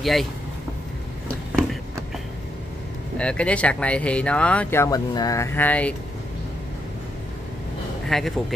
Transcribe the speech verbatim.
dây. À, cái đế sạc này thì nó cho mình à, hai hai cái phụ kiện.